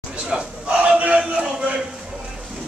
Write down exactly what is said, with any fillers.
Let's go.